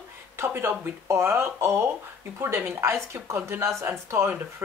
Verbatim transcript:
top it up with oil, or you put them in ice cube containers and store in the fridge.